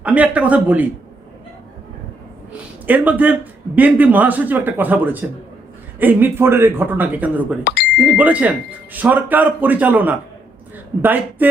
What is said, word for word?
আমি একটা কথা বলি, এর মধ্যে বিএনপি মহাসচিব একটা কথা বলেছেন এই মিটফোর্ডের এই ঘটনাকে কেন্দ্র করে। তিনি বলেছেন সরকার পরিচালনার দায়িত্বে